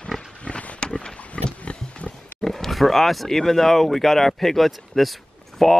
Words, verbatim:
For us, even though we got our piglets this fall,